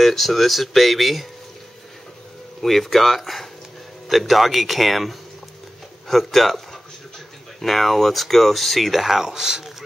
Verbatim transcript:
So this is baby. We've got the doggy cam hooked up. Now let's go see the house.